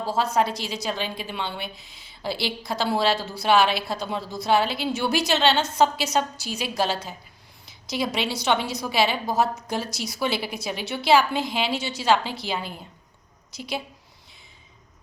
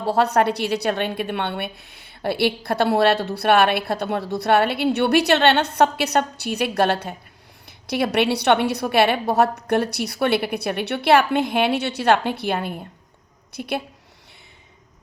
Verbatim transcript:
बहुत सारी चीज़ें चल रही हैं इनके दिमाग में, एक ख़त्म हो रहा है तो दूसरा आ रहा है, एक ख़त्म हो रहा है तो दूसरा आ रहा है, लेकिन जो भी चल रहा है ना सब के सब चीज़ें गलत है, ठीक है। ब्रेन स्टॉर्मिंग जिसको कह रहे हैं, बहुत गलत चीज़ को लेकर के चल रही है जो कि आप में है नहीं, जो चीज़ आपने किया नहीं है, ठीक है।